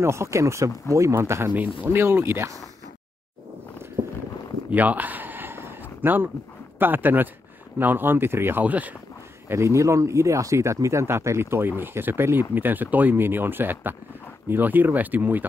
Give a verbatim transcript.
ne on hakenut sen voiman tähän, niin on niillä ollut idea. Ja ne on päättänyt, että nämä on anti-tree houses. Eli niillä on idea siitä, että miten tämä peli toimii. Ja se peli, miten se toimii, niin on se, että niillä on hirveästi muita